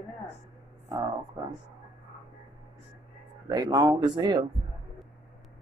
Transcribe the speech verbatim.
Oh, okay. They long as hell.